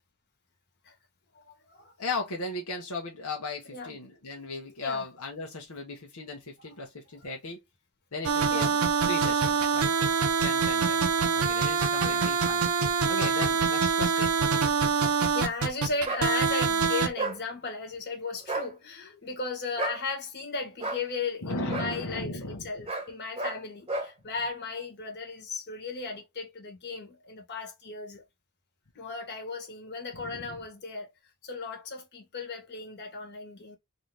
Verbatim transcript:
Yeah, okay, then we can stop it uh, by Yeah. fifteen. Then we we- Yeah. uh, another session will be fifteen, then fifteen plus fifteen, thirty. Then it will be a three sessions, right? ten, ten, ten. Okay, that is completely fine. Okay, then next question. Yeah, as you said, uh, as I gave an example, as you said, was true, because uh, I have seen that behavior in my life itself, in my family, where my brother is really addicted to the game in the past years. What I was seeing when the corona was there, so lots of people were playing that online game.